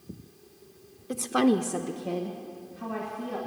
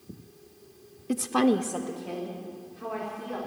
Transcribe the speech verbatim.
It's funny, said the kid, how I feel.